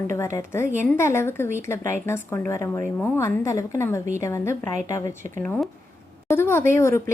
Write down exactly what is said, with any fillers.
கொண்டு வர்றது. எந்த அளவுக்கு வீட்டில் பிரைட்னஸ் கொண்டு வர முடியுமோ அந்த அளவுக்கு நம்ம வீடை வந்து பிரைட்டாக வச்சுக்கணும். பொதுவாகவே ஒரு